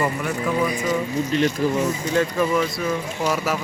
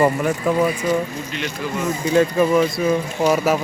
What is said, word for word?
బొమ్మలు ఎత్తుకోపోవచ్చు, గుడ్డీలు ఎత్తుకోపోవచ్చు, గుడ్డీలు ఎత్తుకోపోవచ్చు, కూర